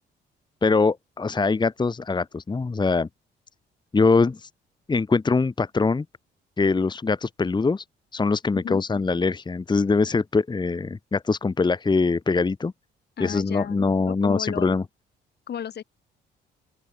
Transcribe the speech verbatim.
Pero, o sea, hay gatos a gatos, ¿no? O sea, yo s- encuentro un patrón que los gatos peludos son los que me Ujú. causan la alergia. Entonces debe ser pe- eh, gatos con pelaje pegadito y Ah, esos no, ya. no, O no como sin lo, problema. como los